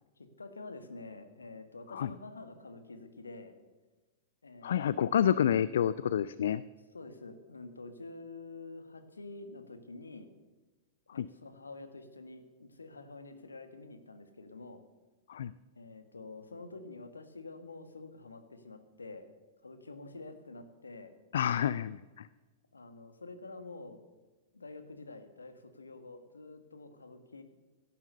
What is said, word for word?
きっかけはですね、えっと、私はい。の母が歌舞伎好きで、はいはい、ご家え族の影響ってことですね。ーそうです。うんと、じゅうはちの時に、えはい。っと、その母親と一緒に、つ母親に連れられて見に行ったんですけれども、はい。えっと、その時に私がもうすごくハマってしまって、歌舞伎面白いってなって、はい。あの、それからもう大学時代、大学卒業後、ずーっともう歌舞伎